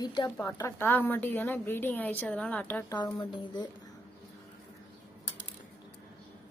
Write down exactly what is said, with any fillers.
Heat அப் attract ஆக மாட்டேங்குது. ஏன்னா ப்ளீடிங் ஆயிடுச்சு, அதனால அட்ராக்ட் ஆக மாட்டேங்குது.